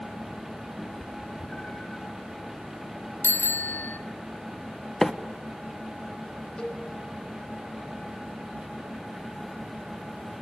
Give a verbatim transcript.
(no speech)